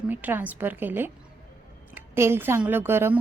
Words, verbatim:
मी transfer केले. तेल चांगलं गरम